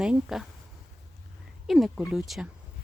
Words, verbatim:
маленька і не колюча.